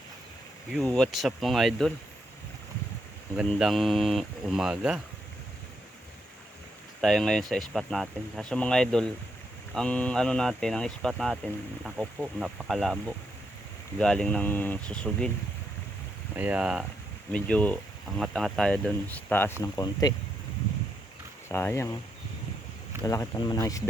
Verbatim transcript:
Yo, what's up mga idol? Magandang umaga. Tayo ngayon sa spot natin. Kaso mga idol, ang ano natin, ang spot natin, ako po, napakalabo. Galing ng susugin. Kaya medyo angat-angat tayo doon sa taas ng konti. Sayang. Lalaki pa naman ng isda.